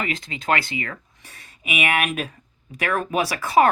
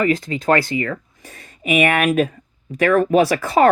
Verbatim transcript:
It used to be twice a year. And there was a car